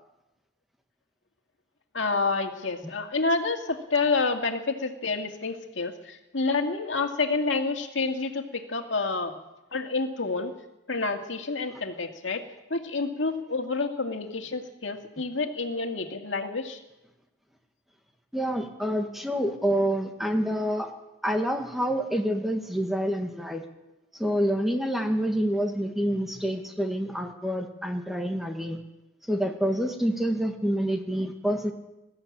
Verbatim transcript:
Uh, yes. Uh, another subtle uh, benefits is their listening skills. Learning a second language trains you to pick up uh, or in tone, pronunciation, and context, right? Which improve overall communication skills even in your native language. Yeah, uh, true. Uh, and uh, I love how it builds resilience, right? So, learning a language involves making mistakes, feeling awkward, and trying again. So, that process teaches the humility, persistence,